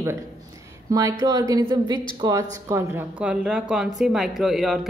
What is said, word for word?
micro organism which cause cholera, cholera कौन से micro